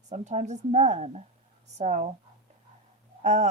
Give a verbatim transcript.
Sometimes it's none. So, um,